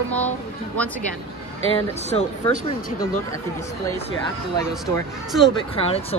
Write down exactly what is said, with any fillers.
Mall once again. And so first we're gonna take a look at the displays here at the Lego store. It's a little bit crowded, so